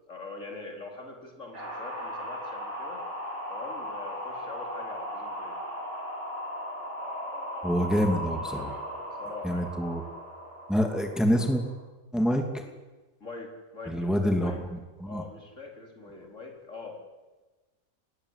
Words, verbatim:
اه يعني لو حابب تسمع مسلسلات وما سمعتش قبل كده، تمام، آه، خش اول حاجه على بريزون بريك. هو جامد هو بصراحة. بصراحه جامد يعني. و... أنا- كان اسمه مايك. مايك مايك الواد اللي هو اه اه. مش فاكر اسمه ايه، مايك اه.